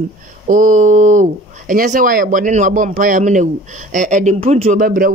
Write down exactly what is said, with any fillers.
Oh, and yes, why a body no bomb pie am no, a dimpunto babra